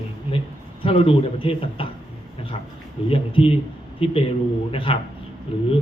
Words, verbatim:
ในถ้าเราดูในประเทศต่างๆนะครับหรืออย่างที่ที่เปรูนะครับหรือ